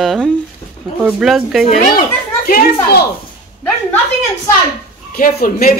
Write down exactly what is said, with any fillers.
For vlog kaya. Careful! There's nothing inside! Careful, maybe.